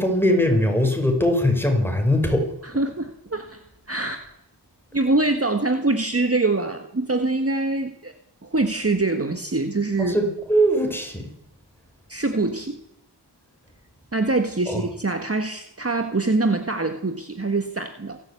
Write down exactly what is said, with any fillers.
方面面描述的都很像馒头。你不会早餐不吃这个吧？早餐应该会吃这个东西，就是哦，是固体。是固体。那再提示一哦，下，它是它不是那么大的固体，它是散的。